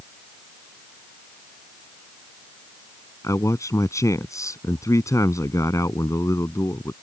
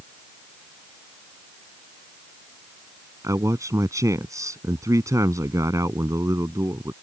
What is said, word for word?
I watched my chance, and three times I got out when the little door was